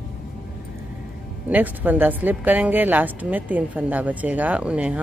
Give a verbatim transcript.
next फंदा slip करेंगे, last में तीन फंदा बचेगा, उन्हें हम